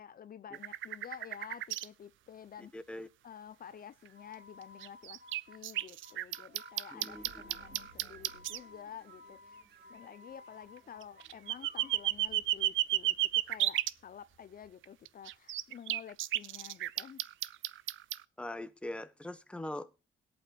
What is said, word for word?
lebih banyak juga ya tipe-tipe dan yeah. uh, variasinya dibanding laki-laki gitu. Jadi kayak ada kesenangan sendiri juga gitu. Dan lagi apalagi kalau emang tampilannya lucu-lucu, itu tuh kayak kalap aja gitu kita mengoleksinya gitu. Ah itu ya. Terus kalau